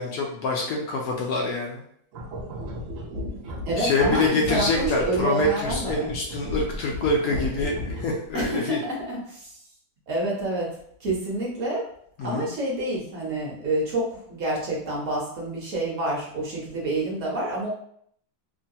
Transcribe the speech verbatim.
Yani çok başka bir kafadalar yani. Evet, şey bile getirecekler. Prometheus en üstün ırk Türk ırkı gibi. Evet evet kesinlikle. Ama şey değil hani çok gerçekten baskın bir şey var. O şekilde bir eğilim de var ama